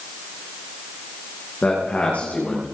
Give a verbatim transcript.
That past you went